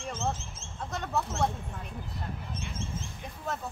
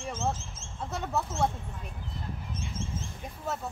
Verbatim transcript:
Here, look. I've got a bottle weapon with me. Guess what my bottle